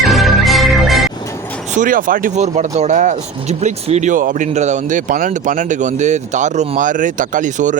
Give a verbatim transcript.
Surya forty four படத்தோட ஜிப்ளிக்ஸ் video அப்படின்றத வந்து பன்னெண்டு பன்னெண்டுக்கு வந்து தார் ரூம் மாதிரி தக்காளி சோறு